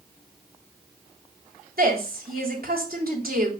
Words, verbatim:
This he is accustomed to do